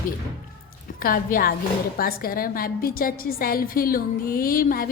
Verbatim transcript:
काव्य आगे मेरे पास कह रहा है मैं भी चाची सेल्फी लूँगी, मैं